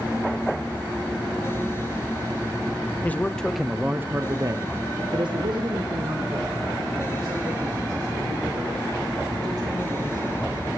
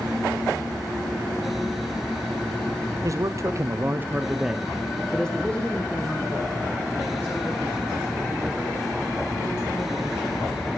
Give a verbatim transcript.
His work took him a large part of the day, but as the visitor